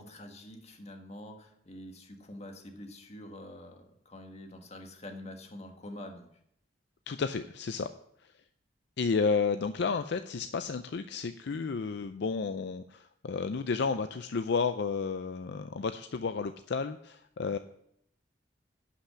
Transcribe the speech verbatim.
tragique finalement et il succombe à ses blessures, heu, quand il est dans le service réanimation dans le coma donc. Tout à fait, c'est ça et heu, donc là, en fait, il se passe un truc, c'est que, heu, bon, heu, nous déjà, on va tous le voir, heu, on va tous le voir à l'hôpital, heu